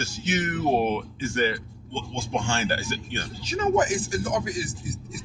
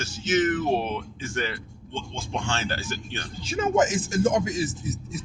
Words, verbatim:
Just you, or is there what, what's behind that? Is it, you know? Do you know what? It's a lot of it is is, is